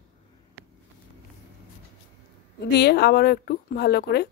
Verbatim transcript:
দিয়ে আবারও একটু ভালো করে